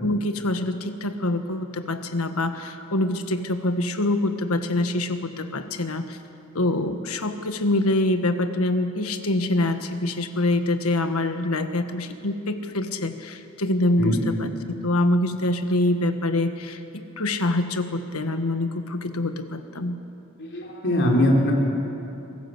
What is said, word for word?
কোনো কিছু আসলে ঠিকঠাকভাবে করতে পারছি না বা কোনো কিছু ঠিকঠাকভাবে শুরু করতে পারছি না, শেষও করতে পারছি না। তো সবকিছু মিলে এই ব্যাপারটা নিয়ে আমি বেশ টেনশনে আছি। বিশেষ করে এটা যে আমার লাইফে এত বেশি ইমপ্যাক্ট ফেলছে, এটা কিন্তু আমি হুম। বুঝতে পারছি। তো আমাকে যদি আসলে এই ব্যাপারে একটু সাহায্য করতেন, আমি অনেক উপকৃত হতে পারতাম। হ্যাঁ, আমি আপনার